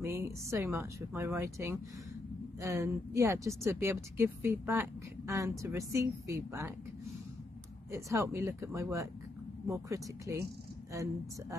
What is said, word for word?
me so much with my writing, and yeah, just to be able to give feedback and to receive feedback, it's helped me look at my work more critically and uh,